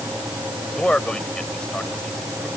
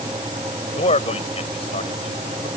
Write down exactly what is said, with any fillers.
You're going to get this started.